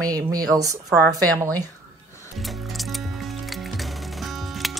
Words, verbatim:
meals for our family.